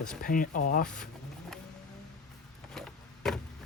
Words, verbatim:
This paint off.